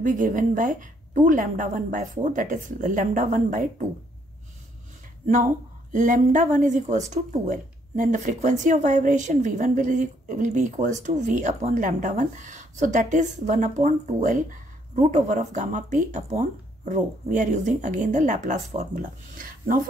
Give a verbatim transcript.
be given by two lambda one by four, that is lambda one by two. Now lambda one is equals to two L. Then the frequency of vibration V one will, will be equals to V upon lambda one. So that is one upon two L root over of gamma p upon rho. We are using again the Laplace formula. Now